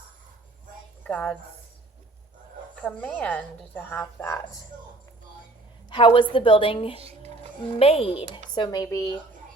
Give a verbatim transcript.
God's command to have that. How was the building made? So maybe